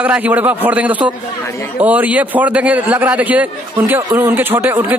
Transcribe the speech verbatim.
लग रहा है कि बड़े पापा फोड़ देंगे दोस्तों, और ये फोड़ देंगे लग रहा है। देखिए उनके उनके छोटे उनके